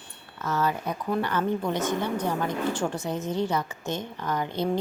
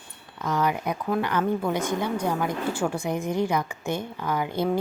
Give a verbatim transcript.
আর এখন আমি বলেছিলাম যে আমার একটু ছোটো সাইজেরই রাখতে, আর এমনি